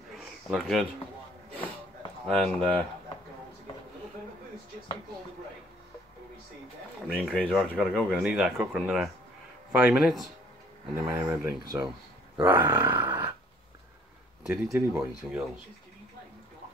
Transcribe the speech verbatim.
look good. And uh, me and Crazy Rock's got to go. We're going to need that cooker in another five minutes. And then might have a drink. So, rah! Diddy diddy boys and girls.